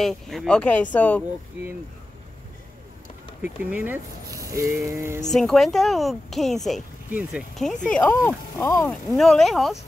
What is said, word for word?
Maybe okay, so walk in fifty minutes. And cincuenta o quince? quince. quince, oh, oh, no lejos.